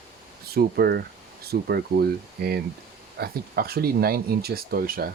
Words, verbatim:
Super, super cool. And I think actually nine inches tall siya.